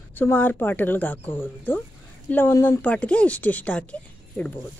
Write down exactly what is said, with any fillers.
ಸುಮಾರು ಪಾಟ್ಗಳಿಗೆ ಹಾಕೋದು ಇಲ್ಲ ಒಂದೊಂದು ಪಾಟ್ಗೆ ಇಷ್ಟಿಷ್ಟು ಹಾಕಿ ಇಡ್ಬೋದು.